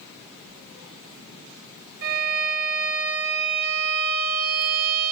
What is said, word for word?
(no speech)